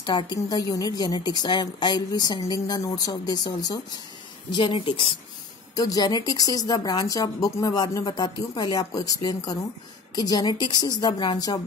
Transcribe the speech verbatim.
starting the unit genetics. I am, I will be sending the notes of this also. Genetics. तो genetics is the branch of, book में बाद में बताती हूँ, पहले आपको एक्सप्लेन करूँ कि genetics is the branch of